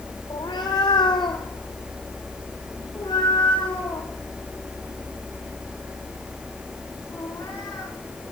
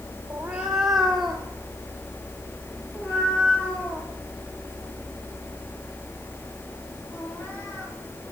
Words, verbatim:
(no speech)